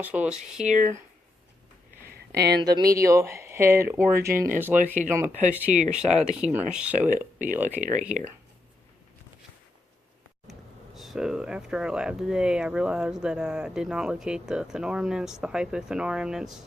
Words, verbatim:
Muscle is here, and the medial head origin is located on the posterior side of the humerus, so it will be located right here. So after our lab today, I realized that I did not locate the thenorhamnus, the hypothenorhamnus,